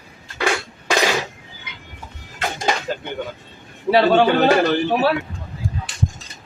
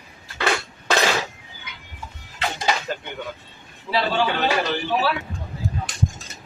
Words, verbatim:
Ini ada barang mana?